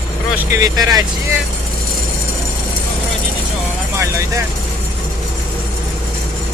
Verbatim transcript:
Трошки вітерець є. Ну, вроді нічого, нормально йде.